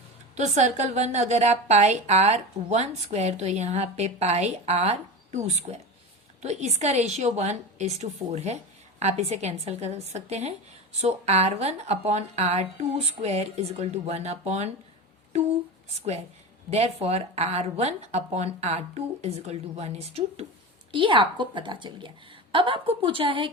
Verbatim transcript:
तो circle one अगर आप पाई आर वन स्क्वायर तो यहाँ पे पाई आर टू स्क्वायर, तो इसका ratio one is to four है, आप इसे कैंसिल कर सकते हैं। सो are one upon are to square is equal to one upon two square, therefore are one upon are two is equal to one is to to. ये आपको पता चल गया। अब आपको पूछा है